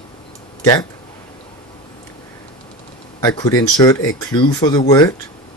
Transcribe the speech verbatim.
gap. I could insert a clue for the word